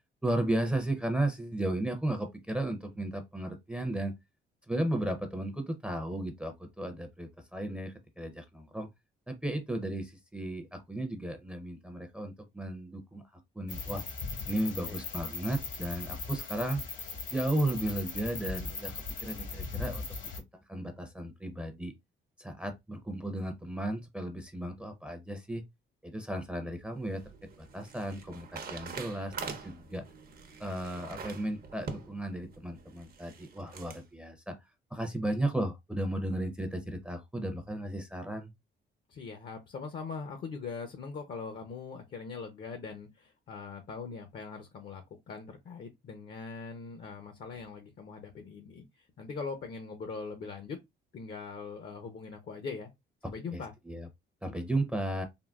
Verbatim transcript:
Luar biasa sih, karena sejauh ini aku nggak kepikiran untuk minta pengertian dan sebenarnya beberapa temanku tuh tahu gitu, aku tuh ada prioritas lain ya ketika diajak nongkrong. Tapi ya itu, dari sisi akunya juga nggak minta mereka untuk mendukung aku nih. Wah, ini bagus banget dan aku sekarang jauh lebih lega dan udah kepikiran nih kira-kira untuk menciptakan batasan pribadi saat berkumpul dengan teman supaya lebih simbang tuh apa aja sih? Itu saran-saran dari kamu ya terkait batasan, komunikasi yang jelas, terus juga Eee, apa ya, minta dukungan dari teman-teman tadi. Wah, luar biasa. Makasih banyak loh udah mau dengerin cerita-cerita aku dan bahkan ngasih saran. Siap, sama-sama. Aku juga seneng kok kalau kamu akhirnya lega dan, eee, tahu nih apa yang harus kamu lakukan terkait dengan, eee, masalah yang lagi kamu hadapin ini. Nanti kalau pengen ngobrol lebih lanjut tinggal, eee, hubungin aku aja ya. Sampai Oke, jumpa. siap. Sampai jumpa.